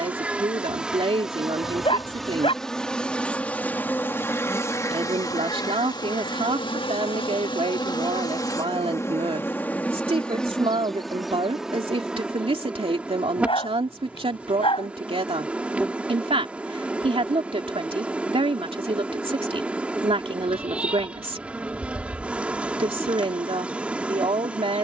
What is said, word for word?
There's a Buddha blazing on his hexagon. Edwin blushed, laughing as half the family gave way to more or less violent mirth. Stifford smiled at them both as if to felicitate them on the chance which had brought them together. In fact, he had looked at twenty very much as he looked at sixty, lacking a little of the greyness. To surrender, the old man